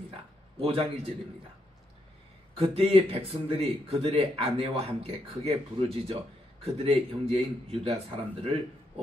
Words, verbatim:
오 장 일 절입니다. 그때의 백성들이 그들의 아내와 함께 크게 부르짖어 그들의 형제인 유다 사람들을